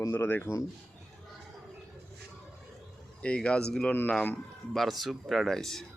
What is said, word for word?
বন্ধুরা দেখুন, এই গাছগুলোর নাম বারসুক প্যারাডাইস।